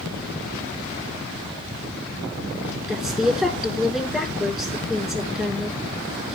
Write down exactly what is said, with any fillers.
That's the effect of living backwards, the Queen said kindly.